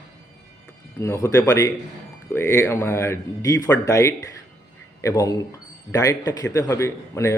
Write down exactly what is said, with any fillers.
হতে পারে D for diet, এবং ডায়েটটা খেতে হবে মানে